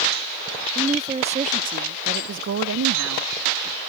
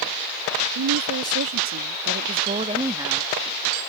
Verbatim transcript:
He knew for a certainty that it was gold anyhow.